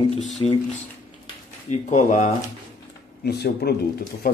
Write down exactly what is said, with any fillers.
Muito simples e colar no seu produto. Eu tô fazendo